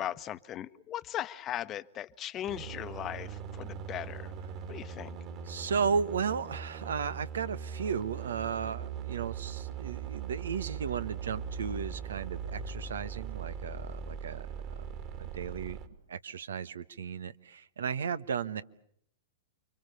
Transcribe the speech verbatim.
about something. What's a habit that changed your life for the better? What do you think? So, well, uh, I've got a few. Uh, you know, s- the easy one to jump to is kind of exercising, like a like a, a daily exercise routine, and I have done